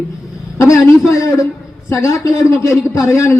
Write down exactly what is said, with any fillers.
അപ്പൊ അനീഫയോടും സഖാക്കളോടും ഒക്കെ എനിക്ക് പറയാനുള്ളത്